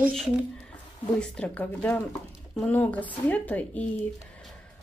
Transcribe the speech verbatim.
очень быстро, когда много света и